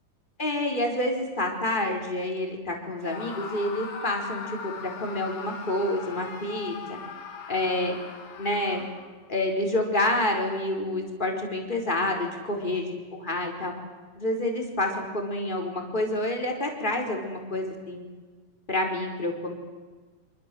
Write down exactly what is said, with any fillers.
É, e às vezes tá tarde, aí ele tá com os amigos e eles passam, tipo, pra comer alguma coisa, uma pizza, eh, né, eles jogaram e o esporte é bem pesado, de correr, de empurrar e tal. Às vezes eles passam, comem alguma coisa ou ele até traz alguma coisa, assim, pra mim, pra eu comer.